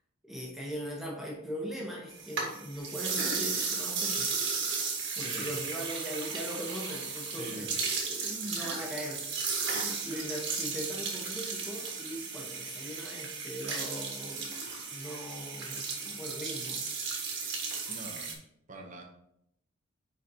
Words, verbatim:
eh, cayeron en la trampa. El problema es que no, no pueden repetir eso más veces, porque los rivales ya, ya lo conocen, entonces sí. no van a caer. Lo intentaron con México y bueno, salió una vez, pero no fue lo mismo. No, para nada.